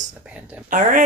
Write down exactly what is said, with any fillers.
the pandemic. All right.